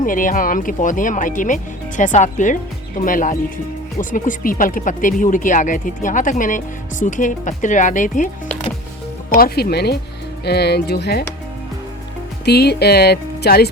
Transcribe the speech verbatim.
मेरे यहाँ आम के पौधे हैं मायके में छः सात पेड़, तो मैं ला ली थी। उसमें कुछ पीपल के पत्ते भी उड़ के आ गए थे, यहाँ तक मैंने सूखे पत्ते डाले थे। और फिर मैंने जो है ती चालीस